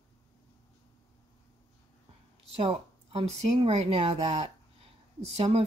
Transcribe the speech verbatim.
So I'm seeing right now that some of